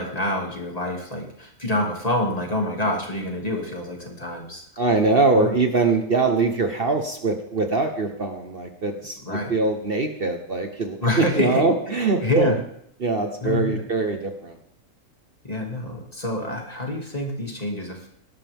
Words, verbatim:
now in your life, like if you don't have a phone, like oh my gosh, what are you gonna do? It feels like sometimes. I know, or even yeah, leave your house with without your phone. Like that's you Right. feel naked. Like you, you Right. know, Yeah. yeah, it's very Mhm. very different. Yeah, no. So, uh, how do you think these changes